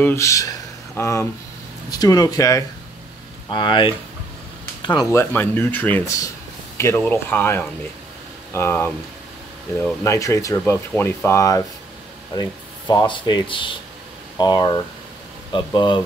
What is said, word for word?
Um, it's doing okay. I kind of let my nutrients get a little high on me. Um, you know, nitrates are above twenty-five. I think phosphates are above